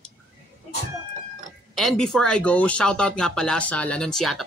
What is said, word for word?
And before I go, shoutout nga pala sa L'Annunziata